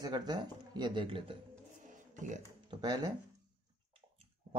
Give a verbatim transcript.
कैसे करते हैं ये देख लेते हैं। ठीक है, तो पहले